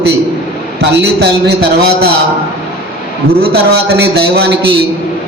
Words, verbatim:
తల్లి తండ్రి తర్వాత గురువు తర్వాతనే దైవానికి